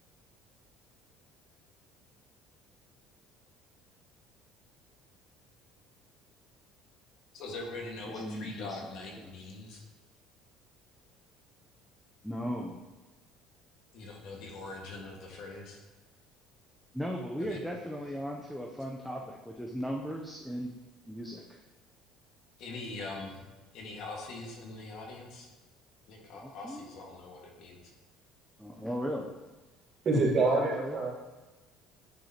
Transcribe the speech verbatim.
So does everybody know what Three Dog Night means? No. You don't know the origin of the phrase? No, but we are definitely on to a fun topic, which is numbers in music. Any um, any Aussies in the audience? I think Aussies all know what it means. Oh, really? Is it God?